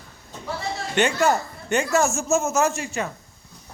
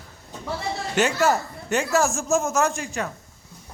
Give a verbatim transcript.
Tekrar, tekrar zıpla fotoğraf çekeceğim.